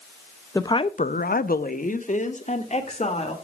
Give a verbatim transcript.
The piper, I believe, is an exile.